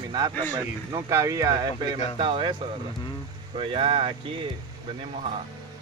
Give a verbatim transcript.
Caminata, pues sí, nunca había experimentado eso, ¿verdad? Uh-huh. Pues ya aquí venimos a,